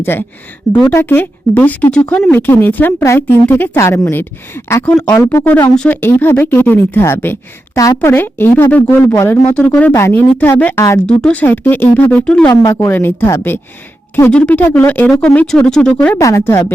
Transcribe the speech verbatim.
যায়। ডোটাকে বেশ কিছুক্ষণ মেখে নিয়েছিলাম, প্রায় তিন থেকে চার মিনিট। এখন অল্প করে অংশ এইভাবে কেটে নিতে হবে, তারপরে এইভাবে গোল বলের মতন করে বানিয়ে নিতে হবে, আর দুটো সাইডকে এইভাবে একটু লম্বা করে নিতে হবে। খেজুর পিঠাগুলো এরকমই ছোট ছোট করে বানাতে হবে।